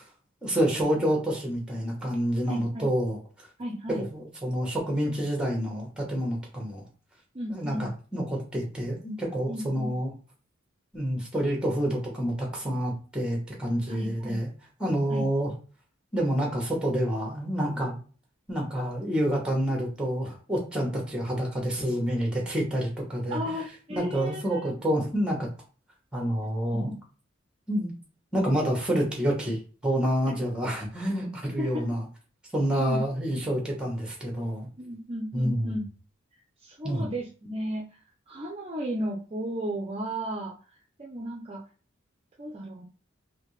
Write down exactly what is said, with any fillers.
そういう商業都市みたいな感じなのはいはい。と、はいはい。結構その植民地時代の建物とかもうんうん。なんか残っていて、結構そうんうん。の、うん、ストリートフードとかもたくさんあってって感じはいはい。で、あはい。のでもなんか外では、なんか、なんか夕方になると、おっちゃんたちが裸でスズメに出ていたりとかで、ああ、えなんかすごくえと、なんか、あのうんうんなんかまだ古き良き東南アジアがあるような、そんうん。な印象を受けたんですけど、うんうんううんうん。ん、うん、そうですね。ハノイの方は、でもなんか、どうだろう。